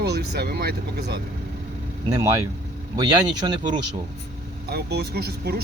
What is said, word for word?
І все, ви маєте показати. Не маю. Бо я нічого не порушував. А обов'язково щось порушив?